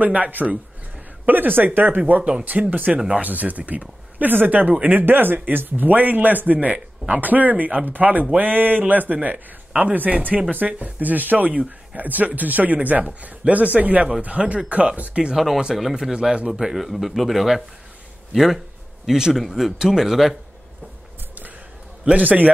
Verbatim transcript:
Really not true. But let's just say therapy worked on ten percent of narcissistic people. Let's just say therapy, and it doesn't. It's way less than that. I'm clearing me. I'm probably way less than that. I'm just saying ten percent to just show you, to show you an example. Let's just say you have a hundred cups. Kings, hold on one second. Let me finish this last little bit, little bit, okay? You hear me? You can shoot in two minutes, okay? Let's just say you have